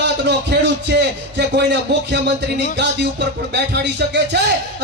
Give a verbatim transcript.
ખેડૂત છે જે કોઈને મુખ્યમંત્રીની ગાદી ઉપર પણ બેઠાડી શકે છે।